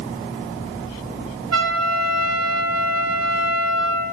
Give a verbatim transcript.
(no speech)